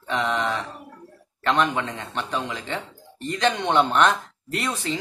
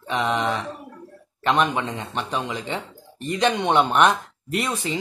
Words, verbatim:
Comment பண்ணுங்க மற்றவங்களுக்கு. இதன் மூலமா வியூஸ்